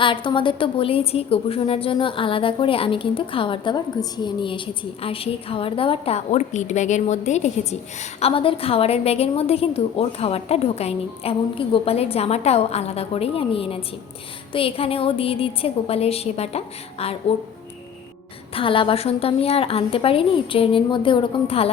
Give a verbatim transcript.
আর তোমাদের তো বলেইছি গপু সোনার জন্য আলাদা করে আমি কিন্তু খাবার দাবার গুছিয়ে নিয়ে এসেছি, আর সেই খাবার দাবারটা ওর পিট ব্যাগের মধ্যেই রেখেছি। আমাদের খাবারের ব্যাগের মধ্যে কিন্তু ওর খাবারটা ঢোকায়নি, এমনকি গোপালের জামাটাও আলাদা করেই আমি এনেছি। তো এখানে ও দিয়ে দিচ্ছে গোপালের সেবাটা। আর ওর থালা বাসন তো আমি আর আনতে পারিনি, ট্রেনের মধ্যে ওরকম থালা